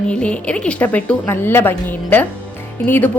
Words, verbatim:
ഭംഗിയില്ലേ? എനിക്കിഷ്ടപ്പെട്ടു, നല്ല ഭംഗിയുണ്ട്. ഇനി ഇത്